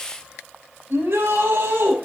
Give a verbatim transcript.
No!